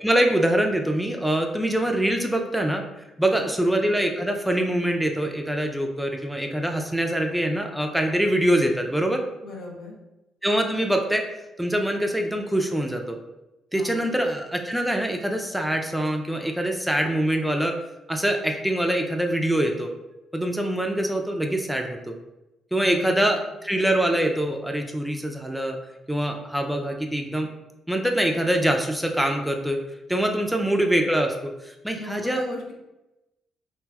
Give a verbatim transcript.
तुम्हाला एक उदाहरण देतो मी. अ, तुम्ही जेव्हा रील्स बघता ना, बघा सुरुवातीला एखादा फनी मोमेंट येतो, एखादा जोकर किंवा एखादा हसण्यासारखे आहे ना, अ, काहीतरी व्हिडिओज येतात, बरोबर? बरोबर. तेव्हा तुम्ही बघताय, तुमचं मन कसं एकदम खुश होऊन जातं. त्याच्यानंतर अ, अचानक आहे ना, एखादं सॅड सॉन्ग किंवा एखादं सॅड मोमेंटवालं असं ॲक्टिंगवाला एखादा व्हिडिओ येतो. मग तुमचं मन कसं होतं, लगेच सॅड होतो. किंवा एखादा थ्रिलरवाला येतो, अरे चोरीचं झालं किंवा हा बघा किती एकदम म्हणतात ना, एखादा जासूसचं काम करतोय, तेव्हा तुमचा मूड वेगळा असतो. मग ह्या ज्या ह्या गोष्टी